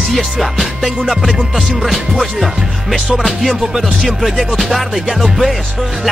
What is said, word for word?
Y esa, tengo una pregunta sin respuesta. Me sobra tiempo pero siempre llego tarde, ya lo ves. La